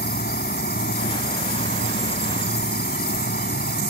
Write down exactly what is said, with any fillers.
(no speech)